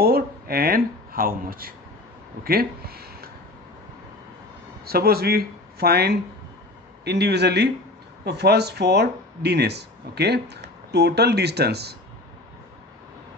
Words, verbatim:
more and how much. Okay, suppose we find individually. So first for D N S, okay, total distance